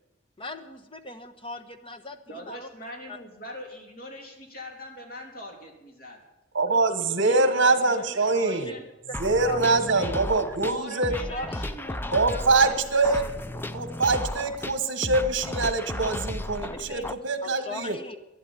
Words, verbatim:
من روزبه بهم تارگت نزد دیگه. داداش من این روزبه رو ایگنورش میکردم، به من تارگت میزد. بابا زر نزن شاهین، زر نزن بابا. دو روزه با فکتای با فکتای کسشه میشین الکی بازی میکنید. چرت و پرت نگید.